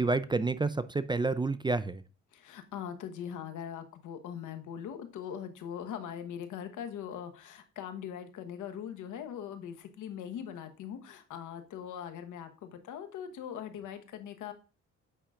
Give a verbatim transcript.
Divide करने का सबसे पहला रूल क्या है? अ, तो जी हाँ, अगर आपको अ, मैं बोलूँ तो जो हमारे मेरे घर का जो अ, काम डिवाइड करने का रूल जो है वो बेसिकली मैं ही बनाती हूँ। अ, तो अगर मैं आपको बताऊँ तो जो अ, डिवाइड करने का